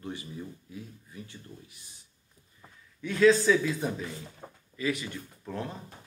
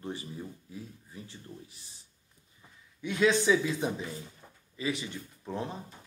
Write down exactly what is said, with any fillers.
dois mil e vinte e dois. E recebi também este diploma